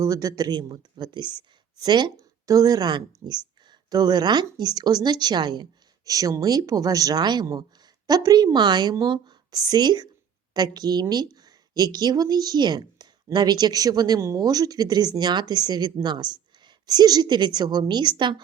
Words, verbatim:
дотримуватись. Це толерантність. Толерантність означає, що ми поважаємо та приймаємо всіх такими, які вони є, навіть якщо вони можуть відрізнятися від нас. Всі жителі цього міста